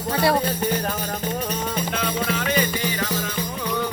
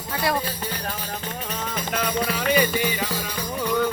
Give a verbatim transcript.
అదే